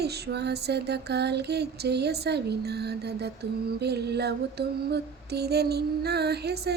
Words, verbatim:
ಶ್ವಾಸದ ಕಾಲ್ಗೆಜ್ಜೆಯ ಸವಿನಾದದ ತುಂಬೆಲ್ಲವೂ ತುಂಬುತ್ತಿದೆ ನಿನ್ನ ಹೆಸರು.